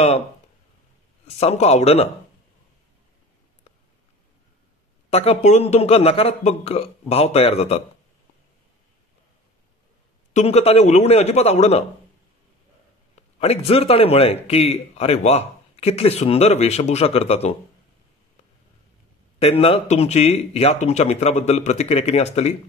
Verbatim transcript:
सामको आवडना, ताका पळोवन तुमकां नकारात्मक भाव तयार जातात, तुमकां ताणें उलोवणें अजिबात आवडना. आनी जर ताणें म्हळें की अरे वा कितली सुंदर वेशभूषा करता तूं, तेन्ना तुमची ह्या तुमच्या मित्रा बद्दल प्रतिक्रिया कितें आसतली?